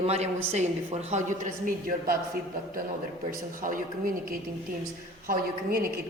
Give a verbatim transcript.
Mariam was saying before, how you transmit your bad feedback to another person, how you communicate in teams, how you communicate